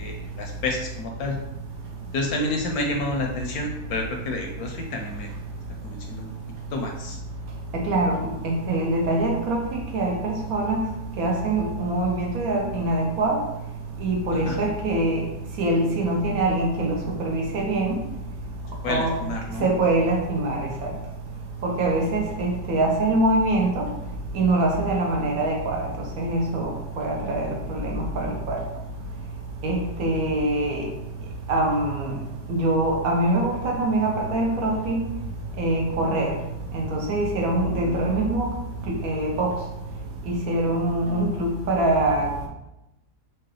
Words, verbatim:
eh, las pesas como tal. Entonces también ese me ha llamado la atención, pero creo que de CrossFit también me está convenciendo un poquito más. Claro, este, el detalle del CrossFit que hay personas que hacen un movimiento inadecuado y por eso es que si él si no tiene a alguien que lo supervise bien, se puede lastimar, ¿no? Se puede lastimar, exacto. Porque a veces este, hace el movimiento y no lo hace de la manera adecuada, entonces eso puede traer problemas para el cuerpo. Este, um, yo, a mí me gusta también, aparte del CrossFit, eh, correr. Entonces hicieron dentro del mismo eh, box, hicieron un, un club para